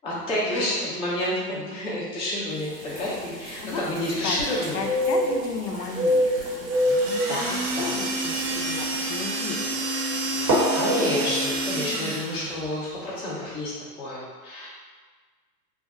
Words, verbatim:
А ты отдаёшь в этот момент туширование фотографий, ну, как бы не Да, ретуширование. фотографии мои, Так, так. действительно аутентичны. Конечно, конечно, я думаю, что сто процентов есть такое.